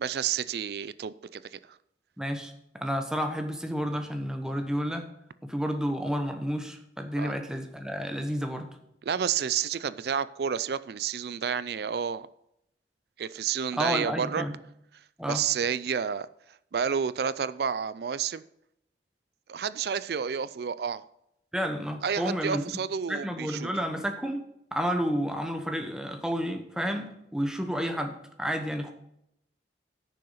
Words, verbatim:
باشا السيتي توب كده كده. ماشي، انا الصراحه بحب السيتي برضه عشان جوارديولا، وفي برضه عمر مرموش، فالدنيا اه بقت لز... لذيذه برضه. لا بس السيتي كانت بتلعب كورة، سيبك من السيزون ده يعني اه في السيزون ده اه هي لعيب بره. حلو. بس اه هي بقاله تلات أربع مواسم محدش عارف يق- يقف ويوقعه. فعلا. اه أي هو حد يقف من ساعه قصاده ما بيشوطه. جوارديولا مسكهم، عملوا عملوا فريق قوي، فاهم، ويشوطوا اي حد عادي يعني.